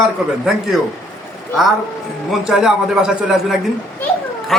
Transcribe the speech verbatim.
করবেন। Thank you. আর মন চাইলে আমাদের বাসায় চলে আসবেন একদিন।